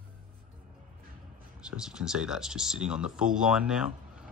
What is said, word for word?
So as you can see, that's just sitting on the full line now.